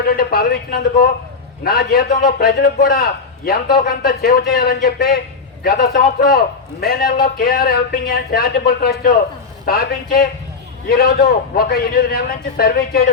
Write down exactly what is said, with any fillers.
పదవి ఇచ్చినందుకు నా జీవితంలో ప్రజలకు కూడా ఎంతో కొంత సేవ చేయాలని చెప్పి గత సంవత్సరం మే నెలలో KR helping and charitable trust స్థాపించి ఈ రోజు ఒక ఎనిమిది నెలల నుంచి సర్వీస్ చేయడం